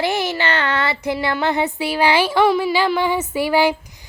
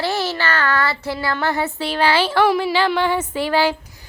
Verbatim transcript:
રે નાથ, નમઃ શિવાય, ઓમ નમઃ શિવાય.